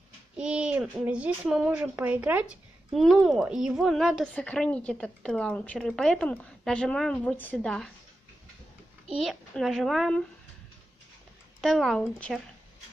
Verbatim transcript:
И здесь мы можем поиграть, но его надо сохранить, этот лаунчер. И поэтому нажимаем вот сюда. И нажимаем T-Launcher.